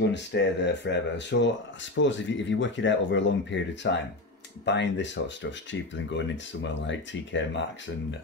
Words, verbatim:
going to stay there forever. So I suppose if you, if you work it out over a long period of time, buying this sort of stuff's cheaper than going into somewhere like T K Maxx and